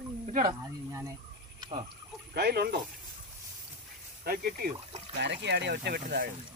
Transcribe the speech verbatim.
കയ്യിലുണ്ടോ? കൈ കിട്ടിയോ? കരക്ക് ആടിയ ഒറ്റ വെട്ട് താഴെ.